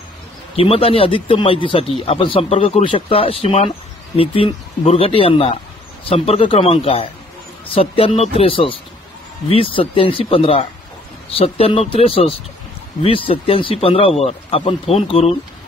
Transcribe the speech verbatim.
किंमत आणि अधिकतम माहितीसाठी आपण संपर्क करू शकता श्रीमान नितीन बुरघाटे यांना. संपर्क क्रमांक आहे सत्त्याण्णव त्रेसष्ट वीस सत्याऐंशी पंधरा सत्त्याण्णव त्रेसष्ट वीस सत्याऐंशी पंधरावर आपण फोन करून